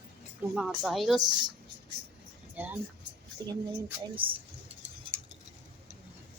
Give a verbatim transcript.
yung mga tiles. Ayan. Tingnan na yung tiles.